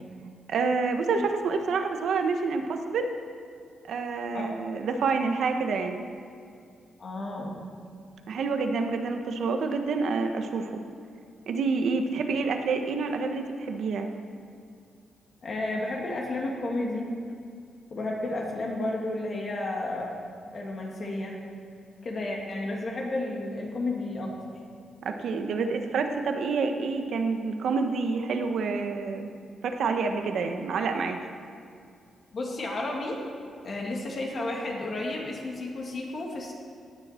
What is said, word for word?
آه بص انا مش عارفه اسمه ايه بصراحه، بس هو ميشن امبوسيبل ذا فاينل حاجه كده يعني. اه حلوه جدا بجد، انا متشوقه جدا آه، اشوفه. انتي ايه بتحبي، ايه الافلام، ايه نوع الافلام اللي انتي بتحبيها؟ آه، بحب الافلام الكوميدي، وبحب الافلام برضو اللي هي الرومانسيه كده يعني، بس بحب ال- الكوميدي اكتر. اكيد بس اتفرجتي، طب ايه ايه كان كوميدي حلو آه، اتفرجتي عليه قبل كده يعني معلق معاكي؟ بصي عربي، آه، لسه شايفه واحد قريب اسمه سيكو سيكو في